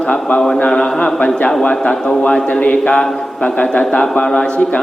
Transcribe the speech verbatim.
ขปาวนาระหะปัญจวัตตโตวาจเลกาปะกะตตาปาราชิก